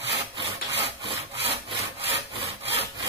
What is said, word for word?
(no speech)